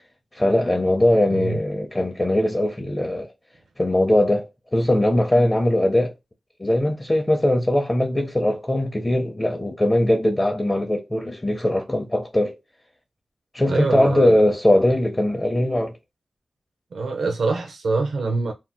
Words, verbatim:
فلا الموضوع يعني كان كان غلس قوي في ال- في الموضوع ده، خصوصا ان هم فعلا عملوا اداء زي ما انت شايف. مثلا صلاح عمال بيكسر ارقام كتير، لا وكمان جدد عقده مع ليفربول عشان يكسر ارقام اكتر. شفت انت ايوه عقد ما السعوديه اللي كان قالوا له عليه؟ اه صلاح الصراحة لما